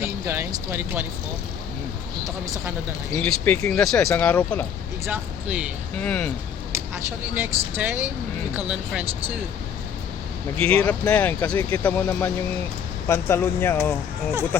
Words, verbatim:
Guys, twenty twenty-four. Hmm. Punta kami sa Canada ngayon. English speaking na siya, isang araw pa lang. Exactly. Hmm. Actually, next day, hmm. we can learn French too. Naghihirap wow. na yan kasi kita mo naman yung pantalon niya, oh. oh buta.